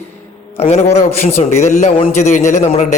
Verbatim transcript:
അങ്ങനെ കുറേ ഓപ്ഷൻസ് ഉണ്ട്. ഇതെല്ലാം ഓൺ ചെയ്ത് കഴിഞ്ഞാൽ നമ്മുടെ